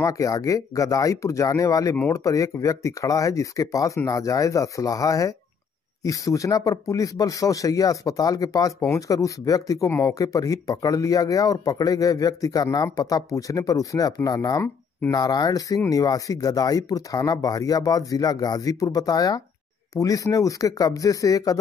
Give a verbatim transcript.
के आगे गदाईपुर जाने वाले मोड़ पर एक व्यक्ति खड़ा है जिसके पास नाजायज असलाहा है। इस सूचना पर पुलिस बल सौ शैय्या अस्पताल के पास पहुंचकर उस व्यक्ति को मौके पर ही पकड़ लिया गया और पकड़े गए व्यक्ति का नाम पता पूछने पर उसने अपना नाम नारायण सिंह निवासी गदाईपुर थाना बहरियाबाद जिला गाजीपुर बताया। पुलिस ने उसके कब्जे से एक